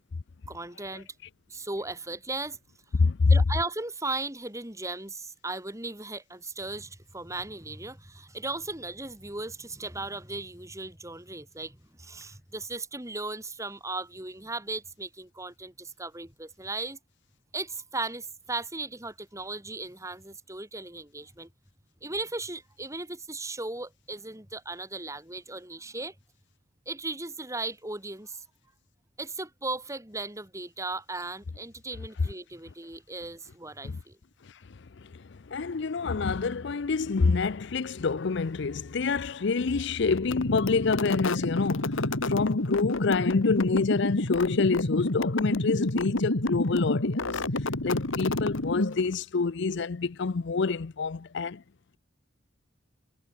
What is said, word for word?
content so effortless. You know, I often find hidden gems I wouldn't even ha- have searched for manually. You know, it also nudges viewers to step out of their usual genres. Like the system learns from our viewing habits, making content discovery personalized. It's fan- fascinating how technology enhances storytelling engagement. Even if it sh- even if it's a show isn't the another language or niche, it reaches the right audience. It's a perfect blend of data and entertainment creativity, is what I feel. And you know, another point is Netflix documentaries. They are really shaping public awareness, you know. From true crime to nature and social issues, documentaries reach a global audience. Like people watch these stories and become more informed and